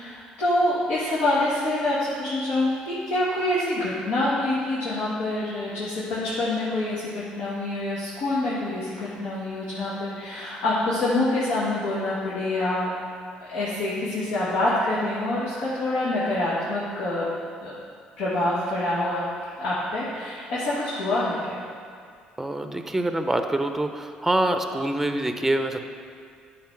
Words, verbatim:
तो इस हवाले से मैं आपसे पूछना चाहूँगी कि क्या कोई ऐसी घटना हुई थी जहाँ पर जैसे बचपन में कोई ऐसी घटना हुई हो या स्कूल में कोई ऐसी घटना हुई हो जहाँ पर आपको समूह के सामने बोलना पड़े या ऐसे किसी से आप बात कर रहे हो और उसका थोड़ा नकारात्मक अ, अ, प्रभाव पड़ा हो आप आप पे, ऐसा कुछ हुआ है क्या? अ, देखिए अगर मैं बात करूँ तो हाँ, स्कूल में भी देखिए मैं